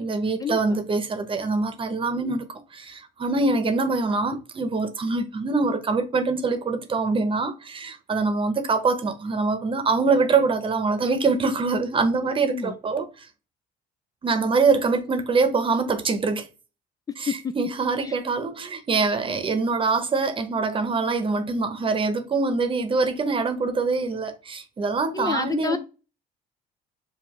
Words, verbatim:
இல்ல வீட்ல கண்டிப்பா. வந்து பேசுறது, அந்த மாரிலாம் எல்லாமே நடக்கும். ஆனா எனக்கு என்ன பயம்னா, இப்போ ஒருத்தவங்களுக்கு வந்து நம்ம ஒரு கமிட்மெண்ட்ன்னு சொல்லி குடுத்துட்டோம் அப்டின்னா, அத நம்ம வந்து காப்பாத்தணும். அத நம்ம வந்து அவங்கள விட்டுறக்கூடாதுல்ல, அவங்கள தவிக்க விட்டுறக்கூடாது. அந்த மாரி ஆமா. இருக்கிறப்போ, நான் அந்த மாரி ஒரு கமிட்மெண்ட்குள்ளேயே போகாம தப்பிச்சுக்கிட்டு இருக்கேன். யாரு கேட்டாலும் என் என்னோட ஆசை, என்னோட கனவெல்லாம் இது மட்டும் தான். வேற எதுக்கும் வந்துட்டு இதுவரைக்கும் நான் இடம் குடுத்ததே இல்ல. இதெல்லாம் இல்ல தாண்டி அதுக்காக